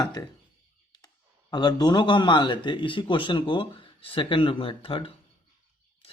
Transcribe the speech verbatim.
आते। अगर दोनों को हम मान लेते, इसी क्वेश्चन को सेकंड मेथड